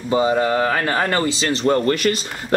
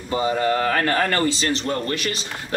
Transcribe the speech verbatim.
but uh, I know I know he sends well wishes.